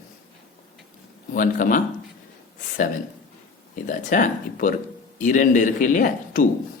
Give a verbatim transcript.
One comma seven இதாச்சா. இப்போ இரண்டு இருக்கு இல்லையா, டூ